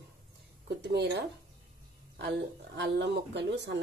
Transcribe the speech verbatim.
కొత్తిమీర, అల్లం ముక్కలు సన్న